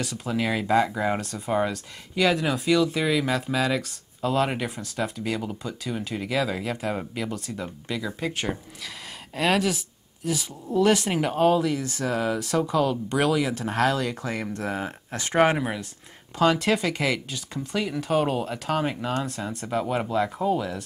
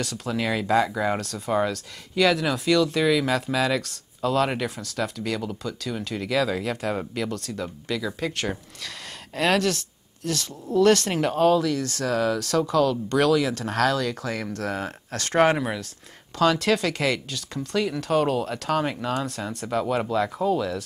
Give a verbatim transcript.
disciplinary background as far as you had to know field theory, mathematics, a lot of different stuff to be able to put two and two together. You have to have a, be able to see the bigger picture. And I just just listening to all these uh, so-called brilliant and highly acclaimed uh, astronomers pontificate just complete and total atomic nonsense about what a black hole is.